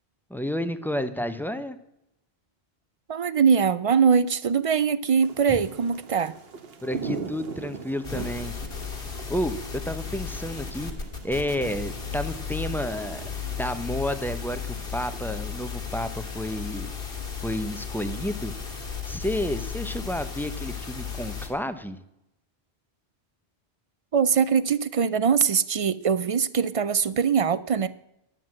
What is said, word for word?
Oi, oi, Nicole, tá joia? Oi, Daniel, boa noite. Tudo bem aqui e por aí? Como que tá? Por aqui tudo tranquilo também. Ou, eu tava pensando aqui, é, tá no tema da moda agora que o Papa, o novo Papa foi foi escolhido. Você chegou a ver aquele filme Conclave? Pô, você acredita que eu ainda não assisti? Eu vi que ele tava super em alta, né?